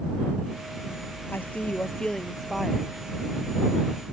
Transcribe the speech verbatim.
I see you are feeling inspired.